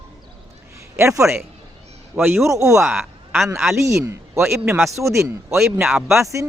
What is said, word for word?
এরপরে ওয়া ইউরওয়া আন আলিন ওয়া ইবনে মাসউদিন ওয়া ইবনে আব্বাসিন